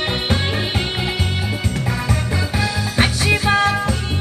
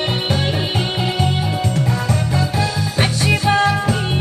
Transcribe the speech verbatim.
(no speech)